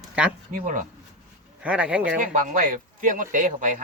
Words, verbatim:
กันนี่บ่หรอหาได้แข็งแข็งบังไว้เฟี้ยงมันเตะเข้าไป